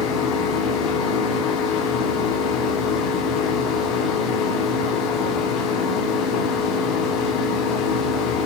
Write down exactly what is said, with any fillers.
(no speech)